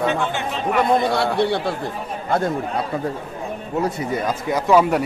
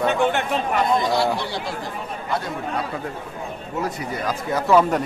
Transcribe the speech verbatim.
আপনাদের বলেছি যে আজকে এত আমদানি